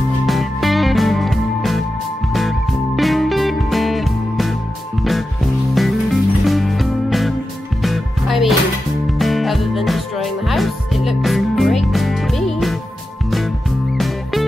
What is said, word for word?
I mean, other than destroying the house, it looks great to me.